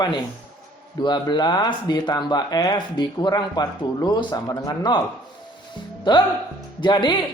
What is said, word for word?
Apa nih? dua belas ditambah F dikurang empat puluh sama dengan nol. Tuh, jadi